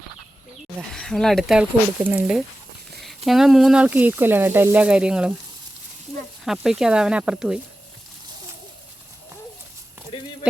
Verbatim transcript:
നമ്മൾ അടുത്ത ആൾക്ക് കൊടുക്കുന്നുണ്ട്. ഞങ്ങൾ മൂന്നാൾക്ക് ഈക്വലാണ് കേട്ടോ എല്ലാ കാര്യങ്ങളും. അപ്പോഴേക്കും അത് അവൻ അപ്പുറത്ത് പോയി.